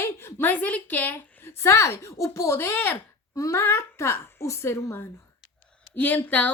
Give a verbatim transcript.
mas ele quer. Sabe? O poder mata o ser humano. E então